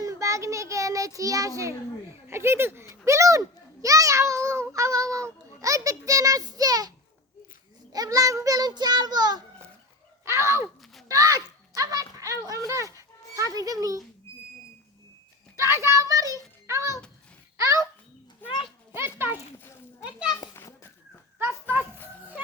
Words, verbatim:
বাগনি কে এনেছি আসে এই দেখ বেলুন এই আও আও আও এই দেখ ট্রেন আসছে এবলা আমি বেলুন চালবো আও টাক আবার আমরা হাতে দেবনি টাক আমারি আও আও এই টাক এই টাক টাক টাক